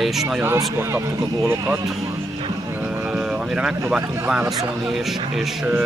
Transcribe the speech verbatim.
És nagyon rosszkor kaptuk a gólokat, amire megpróbáltunk válaszolni, és, és